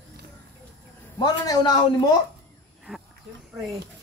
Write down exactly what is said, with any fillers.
Mo na unahon nimo? Siyempre.